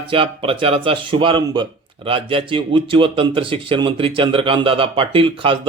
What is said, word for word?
च्या प्रचाराचा शुभारंभ राज्याचे उच्च व तंत्र शिक्षण मंत्री चंद्रकांतदादा पाटील, खासदार